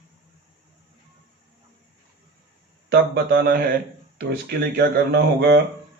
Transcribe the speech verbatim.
तब बताना है। तो इसके लिए क्या करना होगा,